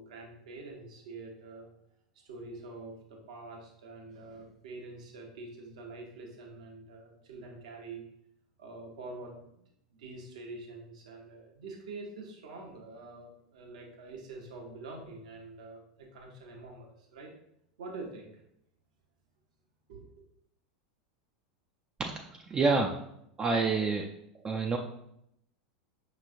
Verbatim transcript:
grandparents share uh, stories of the past, and uh, parents uh, teach us the life lesson, and uh, children carry uh, forward these traditions, and uh, this creates this strong uh, uh, like a sense of belonging and uh, a connection among us, right? What do you think? Yeah, I uh, you know